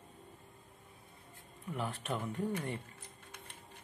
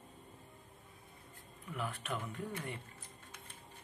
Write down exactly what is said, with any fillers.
லாஸ்ட்டாக வந்து